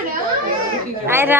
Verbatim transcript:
Aira.